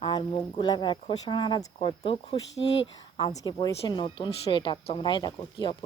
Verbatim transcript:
আর মুখগুলা দেখো, সানার আজ কত খুশি, আজকে পরেছে নতুন সোয়েটার। তোমরাই দেখো কি অপূর্ব।